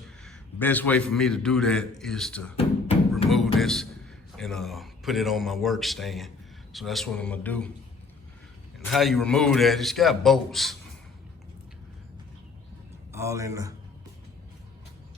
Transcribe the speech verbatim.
Best way for me to do that is to remove this and uh, put it on my work stand. So that's what I'm gonna do. And how you remove that, it's got bolts all in the